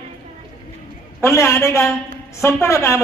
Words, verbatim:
उनले हानेका सम्पूर्ण काम